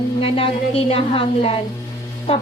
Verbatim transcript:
nga nagkinahanglan